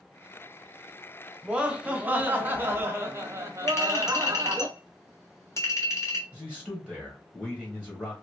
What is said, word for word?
As he stood there, waiting his arrival.